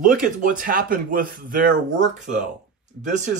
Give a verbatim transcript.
Look at what's happened with their work, though. This is